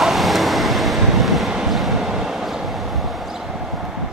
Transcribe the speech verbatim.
(no speech)